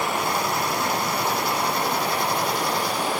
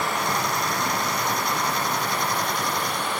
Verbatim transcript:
(no speech)